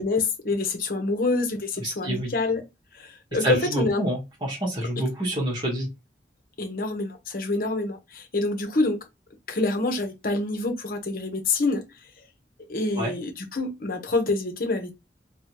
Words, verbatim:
jeunesse, les déceptions amoureuses, les déceptions Et oui. amicales. Et Donc ça en joue fait, on est un beaucoup, hein. Franchement, ça joue et beaucoup sur nos choix de vie. énormément, ça joue énormément. Et donc du coup, donc clairement, j'avais pas le niveau pour intégrer médecine Ouais. et du coup, ma prof de S V T m'avait